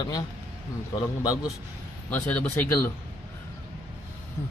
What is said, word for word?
Hmm, kolongnya bagus, masih ada bersegel loh.